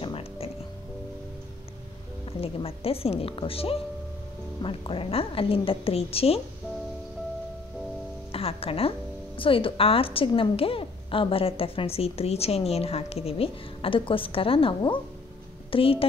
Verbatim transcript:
ಮಾಡ್ತೀನಿ. ಅಲ್ಲಿಗೆ ಮತ್ತೆ ಸಿಂಗಲ್ ಕ್ರೋಶೆ ಮಾಡ್ಕೊಳ್ಳೋಣ. ಅಲ್ಲಿಂದ ತ್ರೀ ಚೈನ್ ಹಾಕೋಣ. ಸೊ ಇದು ಆರ್ಚಿಗೆ ನಮಗೆ ಬರುತ್ತೆ ಫ್ರೆಂಡ್ಸ್. ಈ ತ್ರೀ ಚೈನ್ ಏನು ಹಾಕಿದ್ದೀವಿ ಅದಕ್ಕೋಸ್ಕರ ನಾವು ತ್ರೀ